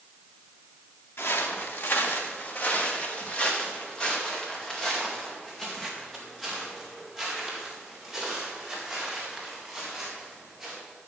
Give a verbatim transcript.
(no speech)